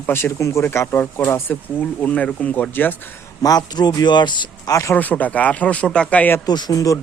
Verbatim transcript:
পাশে এরকম করে কাটওয়ার্ক করা আছে, ফুল অন্য এরকম গর্জিয়াস, মাত্র ভিউয়ার্স আঠারোশো টাকা। আঠারোশো টাকায় এত সুন্দর